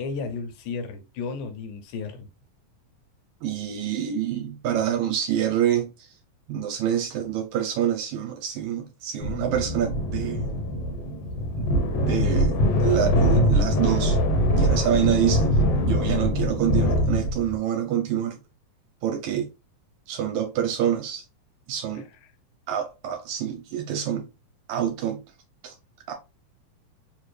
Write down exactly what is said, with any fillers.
Ella dio el cierre, yo no di un cierre. Y para dar un cierre no se necesitan dos personas, si, uno- si un- si una persona de, de la- las dos tiene esa vaina dice, yo ya no quiero continuar con esto, no van a continuar, porque son dos personas y son, au- au- sí, y este son auto